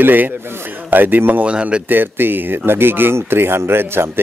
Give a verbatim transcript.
ay di mga one hundred thirty, nagiging three hundred something.